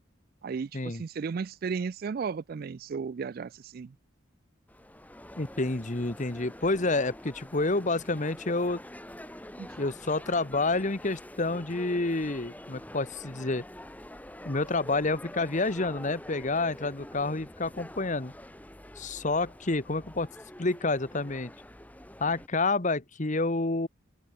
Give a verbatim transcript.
Aí, tipo Sim. assim, seria uma experiência nova também, se eu viajasse assim. Entendi, entendi. Pois é, é porque, tipo, eu, basicamente, eu, eu só trabalho em questão de, como é que eu posso se dizer? O meu trabalho é eu ficar viajando, né? Pegar, entrar no carro e ficar acompanhando. Só que, como é que eu posso explicar exatamente? Acaba que eu